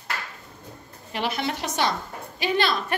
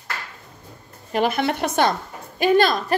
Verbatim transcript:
يلا محمد حسام هنا